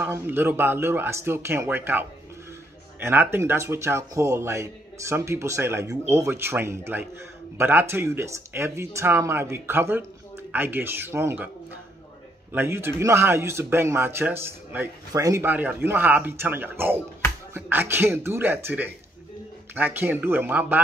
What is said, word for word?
little by little, I still can't work out. And I think that's what y'all call, like, some people say, like, you overtrained. Like, but I tell you this, every time I recovered, I get stronger. Like, you, to, you know how I used to bang my chest? Like, for anybody out, you know how I be telling y'all, oh, I can't do that today. I can't do it. My body.